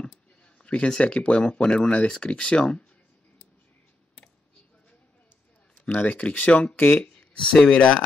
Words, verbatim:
Fíjense, aquí podemos poner una descripción. Una descripción que se verá